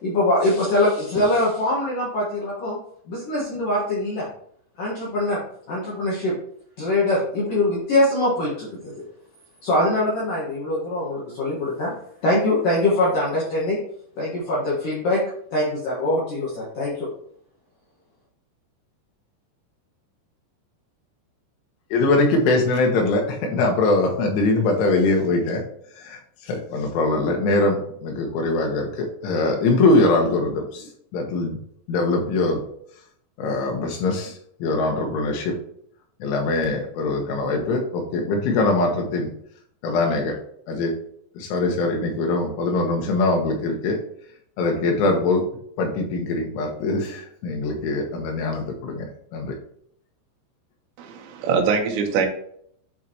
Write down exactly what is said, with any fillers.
இப்போ இப்போ சில சில ஃபார்ம்லாம் பார்த்தீங்கன்னாக்கோ பிஸ்னஸ்ன்னு வார்த்தை இல்லை, ஆண்டர்ப்ரனர், ஆண்டர்ப்ரனர்ஷிப், ட்ரேடர், இப்படி ஒரு வித்தியாசமாக போயிட்டு இருக்குது. ஸோ அதனால தான் நான் இவ்வளோ தூரம் உங்களுக்கு சொல்லிக் கொடுத்தேன். Thank you thank you for the understanding, thank you for the feedback. Thank you sir. Over to you sir. Thank you. இது வரைக்கும் பேசினே தெரில, நான் அப்புறம் திடீர்னு பார்த்தா வெளியே போயிட்டேன். சரி, ஒன்றும் ப்ராப்ளம் இல்லை. நேரம் எனக்கு குறைவாக இருக்குது. Improve your ஆல்கோரிதம்ஸ், that will develop your business, your entrepreneurship எல்லாமே வருவதற்கான வாய்ப்பு. ஓகே, வெற்றிக்கான மாற்றத்தின் கதாநாயகர் அஜய். சாரி சாரி இன்றைக்கி வெறும் பதினோரு நிமிஷம் தான் உங்களுக்கு இருக்குது. அதை கேட்டார் போல் பட்டி டிங்கரிங் பார்த்து எங்களுக்கு அந்த ஞானத்தை கொடுங்க. நன்றி. Thank you chief. தேங்க்